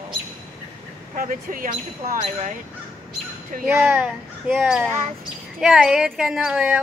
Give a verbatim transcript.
Probably too young to fly, right? Too young? Yeah, yeah. Yeah, it can... Uh,